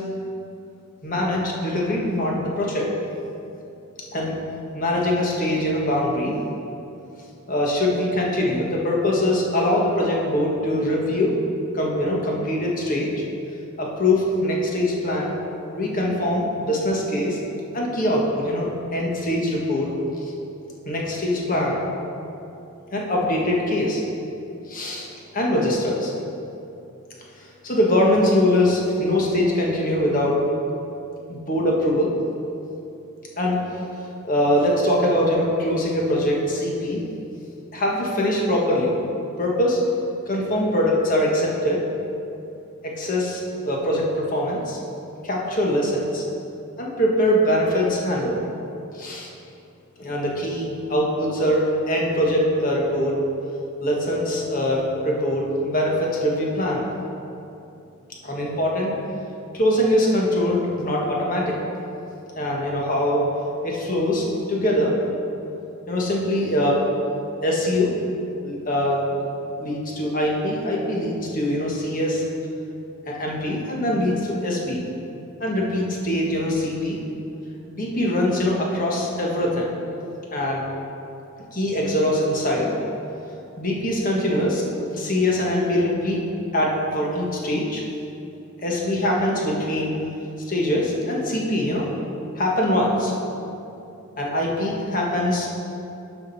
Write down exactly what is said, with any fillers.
manage delivery part of the project. And managing a stage in a boundary uh, should be continued. The purposes allow the project board to review com you know, completed stage, approve next stage plan, reconfirm business case, and key output, you know, end stage report, next stage plan, and updated case and registers. So the governance rule is no stage continue without board approval. And uh, let's talk about, you know, closing a project C P. Have to finish properly. Purpose: confirm products are accepted, assess the project performance, capture lessons, and prepare benefits handle. And the key outputs are end project uh, report, lessons uh, report, benefits review plan. And important, closing is controlled, not automatic. And you know how it flows together. You know, simply uh, S E O uh, leads to I P, I P leads to, you know, C S and M P, and then leads to S P, and repeat stage, you know, C P. D P runs, you know, across everything. And key exhaust inside. D P is continuous. C S and M P repeat at for each stage. S P happens between stages, and C P, you know, happen once, and I P happens